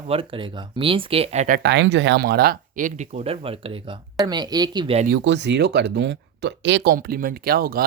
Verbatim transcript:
Work करेगा। Means के at a time जो है हमारा एक डिकोडर वर्क करेगा। अगर मैं ए की वैल्यू को ज़ीरो कर दूं तो ए कॉम्प्लीमेंट क्या होगा,